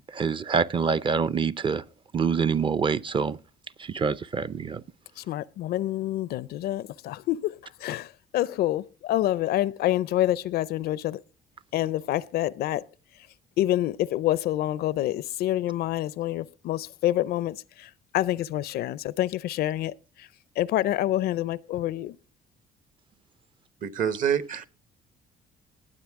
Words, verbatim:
is acting like I don't need to lose any more weight, so she tries to fatten me up. Smart woman. Dun, dun, dun. No, stop. That's cool. I love it. I I enjoy that you guys enjoy each other, and the fact that that even if it was so long ago that it is seared in your mind as one of your most favorite moments, I think it's worth sharing. So thank you for sharing it. And partner, I will hand the mic over to you. Because they